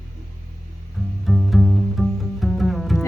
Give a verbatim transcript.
(no speech)